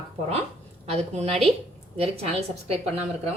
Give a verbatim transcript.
பார்க்க போகிறோம். அதுக்கு முன்னாடி இது வரைக்கும் சேனல் சப்ஸ்கிரைப் பண்ணாமல் இருக்கிறவங்க